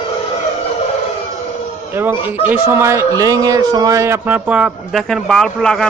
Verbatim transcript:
এবং এই সময় লেইংয়ের সময় আপনার দেখেন বাল্ব লাগানো